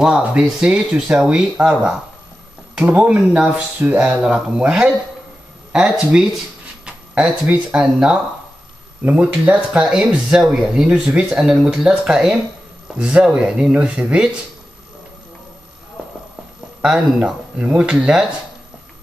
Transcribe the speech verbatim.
و بي سي تساوي أربعة. طلبوا منا في السؤال رقم واحد أثبت أثبت أن المثلث قائم الزاوية. لنثبت أن المثلث قائم الزاوية لنثبت أن المثلث